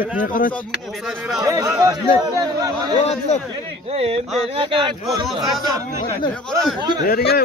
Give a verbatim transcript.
Ne